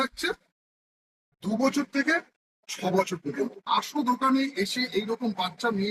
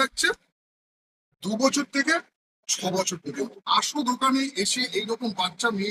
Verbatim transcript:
থাকছে দু বছর থেকে ছ বছর থেকে। আসো দোকানে এসে এইরকম বাচ্চা মেয়ে